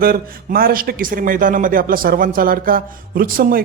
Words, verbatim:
तर महाराष्ट्र केसरी मैदानामध्ये आपला सर्वांचा लाडका वृत्समय